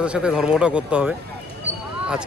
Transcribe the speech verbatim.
সাথে ধর্মটা করতে হবে।